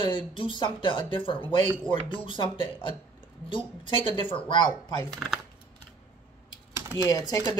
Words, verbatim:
to do something a different way or do something, a, do take a different route, Pisces. Yeah, take a